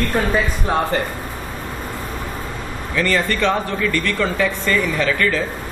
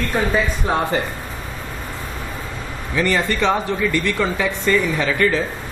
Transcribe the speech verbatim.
Context class है, यानी ऐसी क्लास जो कि डीबी कॉन्टेक्स्ट से इनहेरिटेड है।